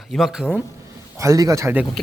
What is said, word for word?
이만큼 관리가 잘 되고